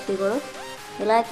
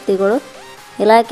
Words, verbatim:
ವ್ಯಕ್ತಿಗಳು ಇಲಾಖೆ